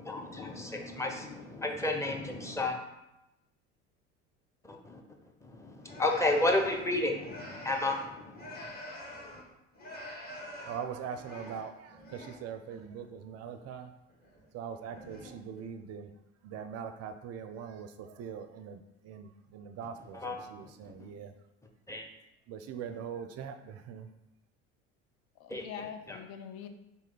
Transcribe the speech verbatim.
Six. My, my friend named him Son. Okay, what are we reading, Emma? Oh, I was asking her about, because she said her favorite book was Malachi. So I was asking her if she believed in that Malachi three and one was fulfilled in the in, in the Gospels. And she was saying, yeah. But she read the whole chapter. Yeah, if I'm going to read